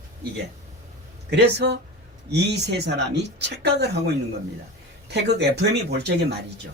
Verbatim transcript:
이게. 그래서 이 세 사람이 착각을 하고 있는 겁니다. 태극 에프엠이 볼 적에 말이죠.